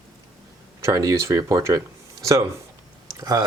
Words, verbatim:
trying to use for your portrait. So uh,